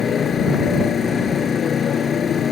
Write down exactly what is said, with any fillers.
(no speech)